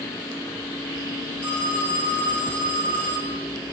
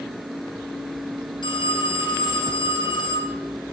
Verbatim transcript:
(no speech)